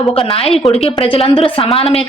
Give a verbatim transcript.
ఒక నాయకుడికి ప్రజలందరూ సమానమే